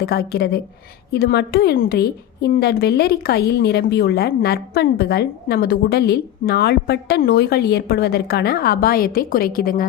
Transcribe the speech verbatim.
பாதுகாக்கிறது. இது மட்டுமின்றி இந்த வெள்ளரிக்காயில் நிரம்பியுள்ள நற்பண்புகள் நமது உடலில் நாள்பட்ட நோய்கள் ஏற்படுவதற்கான அபாயத்தை குறைக்குதுங்க.